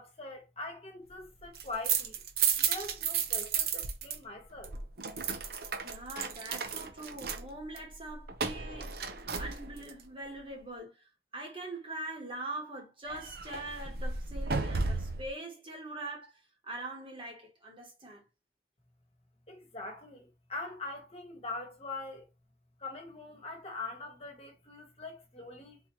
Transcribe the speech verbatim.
Upset, I can just sit quietly. There's no pressure to explain myself. Yeah, that's so true. Home lets up be unbelievable. I can cry, laugh, or just stare at the ceiling, and the space still wraps around me like it. Understand? Exactly. And I think that's why coming home at the end of the day feels like slowly